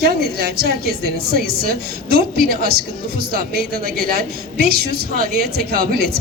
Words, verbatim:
edilen Çerkezlerin sayısı dört bini aşkın nüfustan meydana gelen beş yüz haneye tekabül etmektedir.